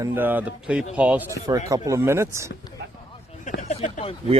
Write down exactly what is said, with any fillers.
And uh, the play paused for a couple of minutes. We